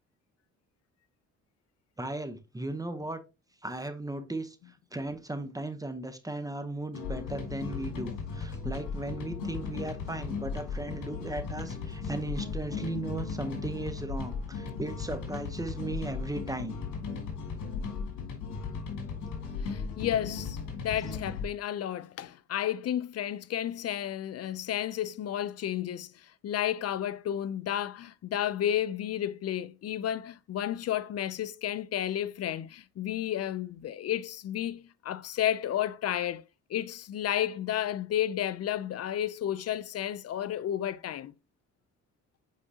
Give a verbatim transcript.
Payal, you know what? I have noticed friends sometimes understand our moods better than we do. Like when we think we are fine, but a friend looks at us and instantly knows something is wrong. It surprises me every time. Yes, that's happened a lot. I think friends can sen- uh, sense small changes like our tone, the the way we reply. Even one short message can tell a friend we um, it's we upset or tired. It's like the they developed a social sense or over time.